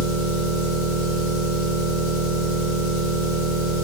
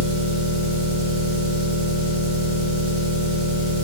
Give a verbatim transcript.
(no speech)